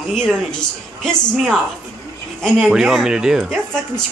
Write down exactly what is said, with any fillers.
Either, and it just pisses me off. And then what do you want me to do? They're fucking